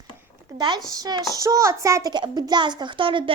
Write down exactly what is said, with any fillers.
Так, далі. Що це таке? Будь ласка, хто розбирає?